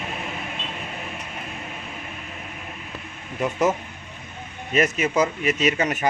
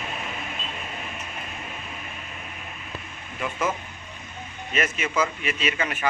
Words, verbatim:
दोस्तों ये इसके ऊपर ये तीर का निशान